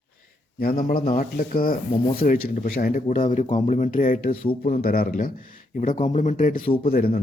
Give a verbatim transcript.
ഞാൻ നമ്മളെ നാട്ടിലൊക്കെ മൊമോസ് കഴിച്ചിട്ടുണ്ട്, പക്ഷേ അതിൻ്റെ കൂടെ അവർ കോംപ്ലിമെൻ്ററി ആയിട്ട് സൂപ്പൊന്നും തരാറില്ല. ഇവിടെ കോംപ്ലിമെൻ്ററി ആയിട്ട് സൂപ്പ് തരുന്നുണ്ട്.